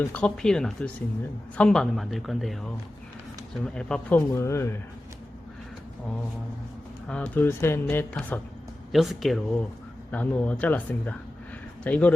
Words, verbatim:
커피를 놔둘 수 있는 선반을 만들 건데요. 좀 에바폼을 어, 하나, 둘, 셋, 넷, 다섯, 여섯 개로 나누어 잘랐습니다. 자, 이거를